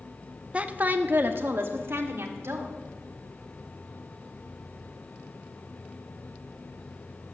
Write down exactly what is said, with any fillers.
That fine girl of Toller's was standing at the door.